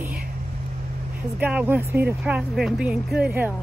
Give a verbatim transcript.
Because God wants me to prosper and be in good health.